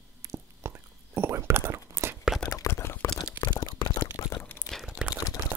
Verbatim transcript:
Un buen plátano. Plátano, plátano, plátano, plátano, plátano, plátano. Plátano, plátano,